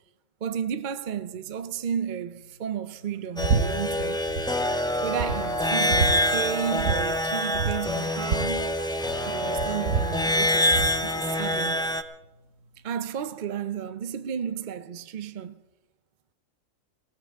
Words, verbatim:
But in deeper sense, it's often a form of freedom or belonging, whether it feels like a cage or a key, depends on how you understand it and what is it is serving. At first glance, um, discipline looks like restriction.